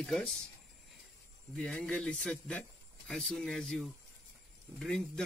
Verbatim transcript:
because the angle is such that as soon as you drink the